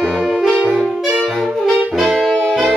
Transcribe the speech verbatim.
(no speech)